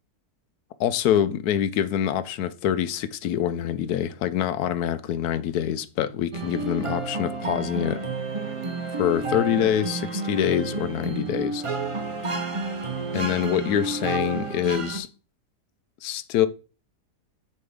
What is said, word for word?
Also, maybe give them the option of thirty, sixty, or ninety day. Like not automatically ninety days, but we can give them the option of pausing it for thirty days, sixty days, or ninety days. And then what you're saying is still